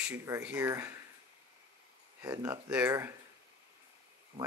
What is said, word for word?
Chute right here, heading up there.